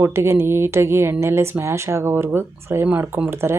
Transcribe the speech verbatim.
ಒಟ್ಟಿಗೆ ನೀಟಾಗಿ ಎಣ್ಣೆಲೆ ಸ್ಮ್ಯಾಶ್ ಆಗೋವರೆಗೂ ಫ್ರೈ ಮಾಡ್ಕೊಂಡ್ಬಿಡ್ತಾರೆ.